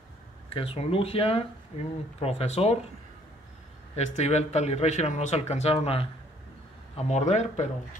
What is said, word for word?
que es un Lugia y un Profesor. Este Yveltal y Reshiram no se alcanzaron a, a morder, pero